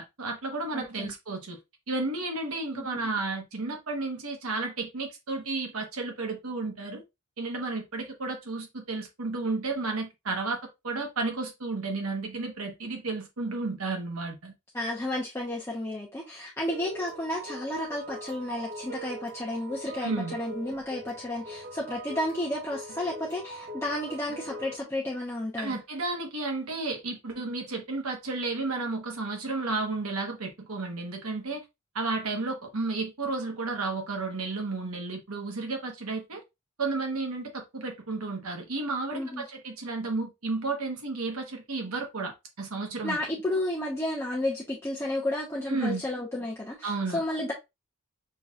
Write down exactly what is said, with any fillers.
So, అట్లా కూడా మనం ఓకే. తెలుసుకోవచ్చు. ఇవన్నీ ఏంటంటే ఇంక మన చిన్నప్పటి నుంచే చాలా టెక్నిక్స్ తోటి పచ్చళ్ళు పెడుతూ ఉంటారు. ఏంటంటే మనం ఇప్పటికి కూడా చూస్తూ తెలుసుకుంటూ ఉంటే మనకి తర్వాత కూడా పనికొస్తూ ఉంటాయి. నేను అందుకని ప్రతీదీ తెలుసుకుంటూ ఉంటా అన్నమాట. చాలా మంచి పని చేశారు మీరైతే. అండ్ ఇవే కాకుండా చాలా రకాల పచ్చళ్ళున్నాయి. లైక్ చింతకాయ పచ్చడని, ఉసిరికాయ హ్మ్. పచ్చడని, నిమ్మకాయ పచ్చడని. సో, ప్రతి దానికి ఇదే ప్రాసెసా? లేకపోతే దానికి దానికి సెపరేట్ సెపరేట్ ఏమన్నా ఉంటాయా? ప్రతిదానికి అంటే, ఇప్పుడు మీరు చెప్పిన పచ్చళ్ళేవి మనం ఒక సంవత్సరం లాగుండేలాగా పెట్టుకోమండి. ఎందుకంటే, అవి ఆ టైంలో కొ హ్మ్. ఎక్కువ రోజులు కూడా రావు. ఒక రెండు నెలలు, మూడు నెలలు. ఇప్పుడు ఉసిరికాయ పచ్చడైతే కొంతమంది ఏంటంటే తక్కువ పెట్టుకుంటూ ఉంటారు. ఈ మామిడికాయ హుహు. పచ్చడికి ఇచ్చినంత ము ఇంపార్టెన్స్ ఇంకే పచ్చడికి ఇవ్వరు కూడా ఆ సంవత్సరం నా మొత్తం. ఇప్పుడు ఈ మధ్య నాన్ వెజ్ పికిల్స్ అనేవి కూడా కొంచెం హ్మ్. హల్చల్ అవుతున్నాయి కదా! సో, అవును. మళ్ళీ